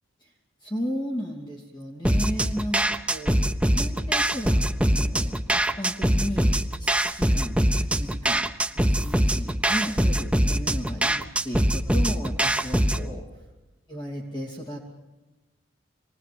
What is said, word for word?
そうなんですよね。なんかこう、同じ点数が、あの、一般的にななじかん、はちじかん、いちにちに取るというのがいいっていうことを私はこう言われて育っ